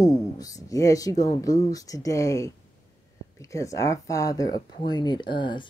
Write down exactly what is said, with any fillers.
lose. Yes, you're going to lose today because our Father appointed us